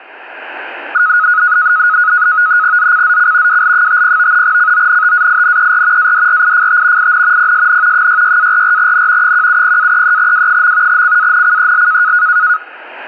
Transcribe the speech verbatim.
(no speech)